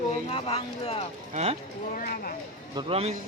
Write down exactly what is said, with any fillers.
পুরোনো ভাঙ্গা হ্যাঁ পুরোনো ভাঙ্গা ডক্টর আমি